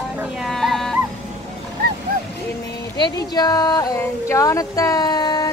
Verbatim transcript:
Ya. Ini Daddy Joe and Jonathan.